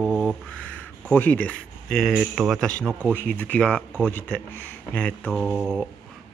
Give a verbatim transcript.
コーヒーです。えー、っと私のコーヒー好きが高じて、えー、っと